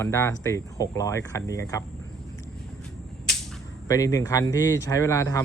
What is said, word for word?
Honda Street หกร้อยคันนี้กันครับเป็นอีกหนึ่งคันที่ใช้เวลาทำ